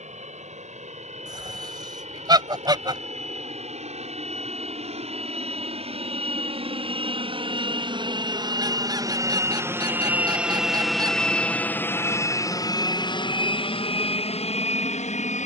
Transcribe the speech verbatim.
(no speech)